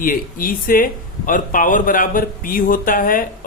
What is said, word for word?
ये E से और पावर बराबर P होता है